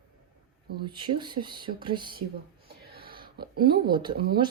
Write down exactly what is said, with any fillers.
Получился все красиво. Ну вот, можно